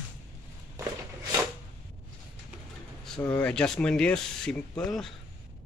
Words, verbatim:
So adjustment dia simple.